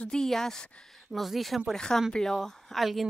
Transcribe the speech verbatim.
días nos dicen, por ejemplo, alguien